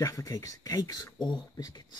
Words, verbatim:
Jaffa cakes. Cakes or biscuits?